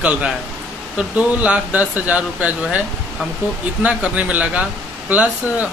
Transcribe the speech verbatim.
निकल रहा है। तो दो लाख दस हजार रुपया जो है हमको इतना करने में लगा, प्लस